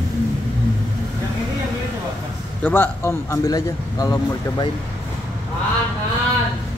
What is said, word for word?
Yang ini yang ini coba Mas. Coba Om ambil aja kalau mau cobain.